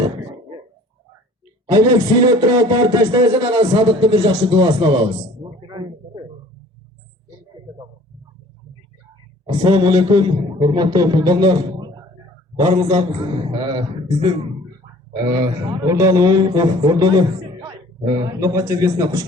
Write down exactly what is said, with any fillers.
Ayvek Silet Trav Partaş'tayızın ana Sadık bir жақсы duasını alamız. Assalamu alaikum, hurmatlı kurbanlar. Barımızdan bizim ordalı ordalı Nokat Çerkesi'ne hoş